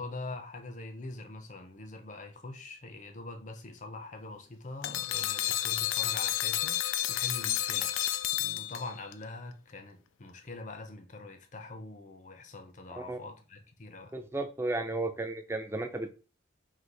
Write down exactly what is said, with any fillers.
هو ده حاجة زي الليزر مثلا، الليزر بقى يخش يا دوبك بس يصلح حاجة بسيطة، آه، الدكتور بيتفرج على شاشة يحل المشكلة. وطبعا قبلها كانت مشكلة بقى لازم يضطروا يفتحوا ويحصل اه تضاعفات وحاجات كتيرة بقى. بالظبط، يعني هو كان كان زي ما انت